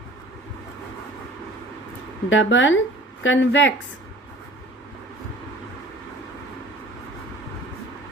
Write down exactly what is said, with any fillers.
double convex,